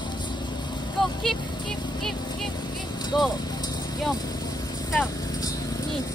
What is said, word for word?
Go, keep, keep, keep, keep, keep. Go. 영, 삼, 이.